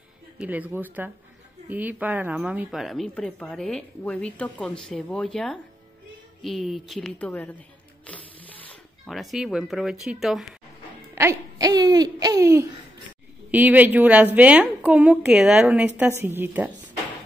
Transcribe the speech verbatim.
y les gusta. Y para la mami, para mí, preparé huevito con cebolla y chilito verde. Ahora sí, buen provechito. ¡Ay, ay, ay, ay! Y belluras, vean cómo quedaron estas sillitas.